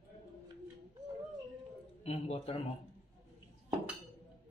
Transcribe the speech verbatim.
嗯，我等会儿。